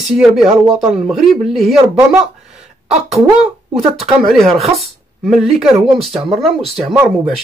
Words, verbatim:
يسير بها الوطن المغرب اللي هي ربما اقوى وتتقام عليه رخص من اللي كان هو مستعمرنا استعمار مباشر.